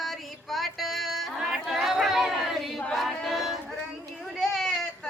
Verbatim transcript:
पाट रंगिवले